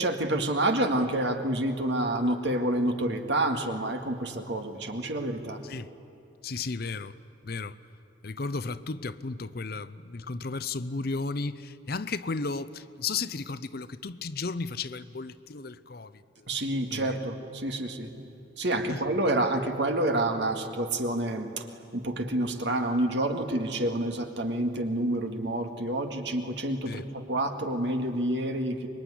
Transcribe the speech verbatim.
Certi personaggi hanno anche acquisito una notevole notorietà, insomma, eh, con questa cosa, diciamoci la verità. Sì, sì, sì, vero, vero. Ricordo fra tutti appunto quel, il controverso Burioni e anche quello, non so se ti ricordi quello che tutti i giorni faceva il bollettino del Covid. Sì, certo, sì, sì, sì. Sì, anche quello era, anche quello era una situazione un pochettino strana, ogni giorno ti dicevano esattamente il numero di morti, oggi cinquecentotrentaquattro, meglio di ieri.